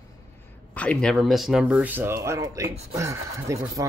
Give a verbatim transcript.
I never miss numbers, so I don't think, I think we're fine.